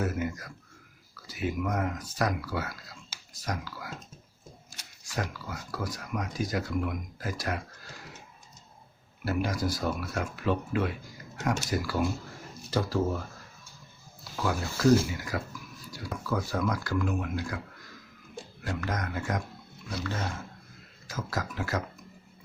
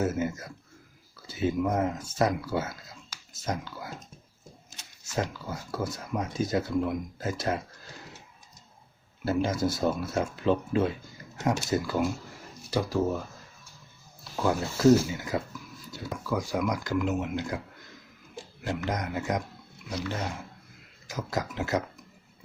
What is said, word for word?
เนี่ยครับก็จะเห็นว่าสั้นกว่านะครับสั้นกว่าสั้นกว่าก็สามารถที่จะคำนวณได้จากแลมด้าส่วนสองนะครับลบด้วย ห้าเปอร์เซ็นต์ ของเจ้าตัวความยาวคลื่นเนี่ยนะครับก็สามารถคำนวณนะครับแลมด้านะครับแลมด้าเท่ากับนะครับ